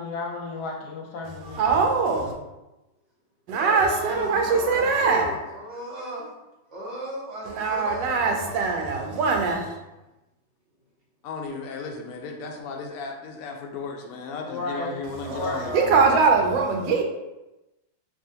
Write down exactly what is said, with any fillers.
Lugar um lá que eu sabe. Oh! Nastana, why she say that? Oh, Nastana, wanna. I don't even, hey, listen, man, that, that's why this app, this app for dorks, man. I just right. get on here when I get on. He called y'all a room of geek.